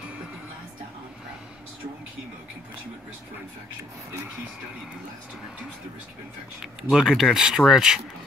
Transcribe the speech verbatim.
Neulasta Onpro. Strong chemo can put you at risk for infection. In a key study, Neulasta reduced the risk of infection. Look at that stretch.